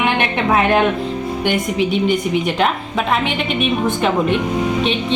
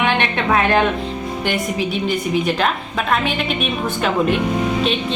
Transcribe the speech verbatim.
অনলাইনে একটা viral recipe ডিম রেসিপি যেটা, বাট আমি এটাকে ডিম ফুচকা বলি।